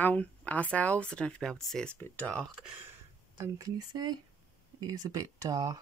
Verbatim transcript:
down ourselves. I don't know if you'll be able to see, it's a bit dark. Um, can you see? It is a bit dark.